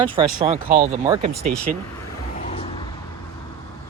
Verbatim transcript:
restaurant called the Markham Station.